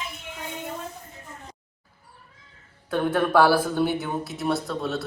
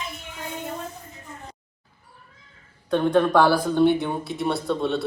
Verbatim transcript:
तर मित्रांनो पाहिलं असेल तुम्ही देऊ किती मस्त बोलत